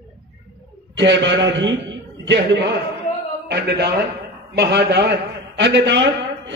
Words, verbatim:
जय माला जी, जय हनुमान। अन्नदान महादान, अन्नदान